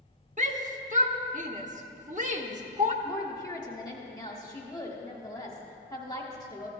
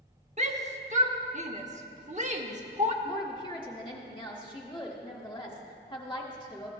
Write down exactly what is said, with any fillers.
Mister Penis, please point. More of a Puritan than anything else, she would, nevertheless, have liked to